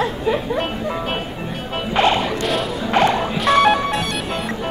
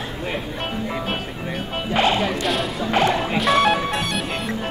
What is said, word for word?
(no speech)